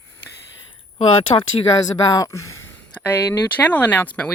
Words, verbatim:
Well, I'll talk to you guys about a new channel announcement. We